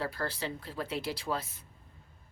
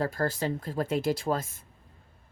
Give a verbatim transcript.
other person because what they did to us.